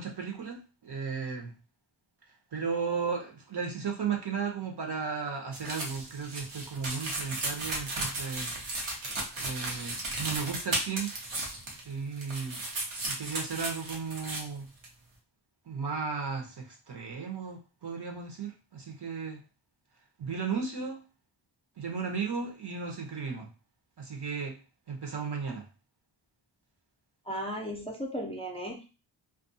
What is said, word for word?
muchas películas, eh, pero la decisión fue más que nada como para hacer algo. Creo que estoy como muy sedentario, entonces eh, no me gusta el cine y, y quería hacer algo como más extremo, podríamos decir. Así que vi el anuncio, llamé a un amigo y nos inscribimos. Así que empezamos mañana. Ay, está súper bien, ¿eh?